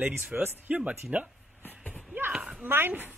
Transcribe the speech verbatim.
Ladies first, hier Martina. Ja, mein